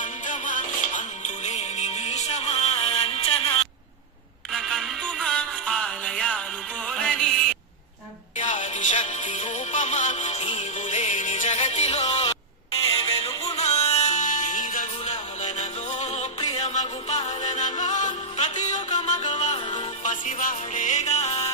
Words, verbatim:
శక్తి రూపమా నీవు లేని జగతిలో వెలుగునా నీదగులాలనలో ప్రియమగు పాలనలో ప్రతి ఒక్క మగవాడు పసివాడేగా.